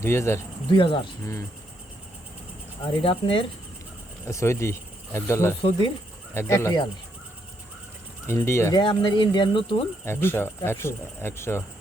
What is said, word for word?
দুই হাজার দুই হাজার হুম আর এটা আপনার সৌদি এক ডলার সৌদির এক রিয়াল ইন্ডিয়া এটা আপনার ইন্ডিয়ান নতুন একশো একশো